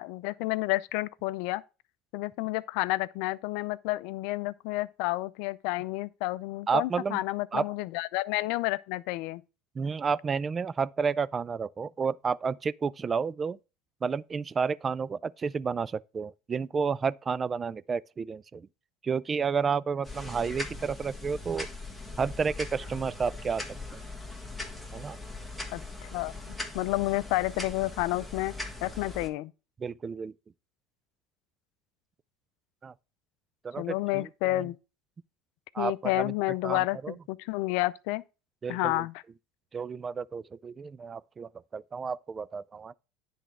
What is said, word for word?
जैसे मैंने रेस्टोरेंट खोल लिया, तो जैसे मुझे खाना रखना है तो मैं मतलब इंडियन रखूँ या साउथ या चाइनीज, साउथ इंडियन, आप कौन सा मतलब खाना मतलब आप मुझे ज्यादा मेन्यू में रखना चाहिए? हम्म, आप मेन्यू में हर तरह का खाना रखो, और आप अच्छे कुक्स लाओ जो मतलब इन सारे खानों को अच्छे से बना सकते हो, जिनको हर खाना बनाने का एक्सपीरियंस है। क्योंकि अगर आप मतलब हाईवे की तरफ रख रहे हो तो हर तरह के कस्टमर्स आपके आ सकते हैं, है ना। अच्छा, मतलब मुझे सारे तरीके का खाना उसमें रखना चाहिए। बिल्कुल बिल्कुल। हाँ, चलो फिर चलो मैं इस ठीक पे, है। आप ठीक है, मतलब इस मैं पे काम दोबारा से करो। पूछूंगी आपसे। बिल्कुल हाँ। बिल्कुल। जो भी मदद हो सकेगी मैं आपकी मतलब करता हूँ, आपको बताता हूँ।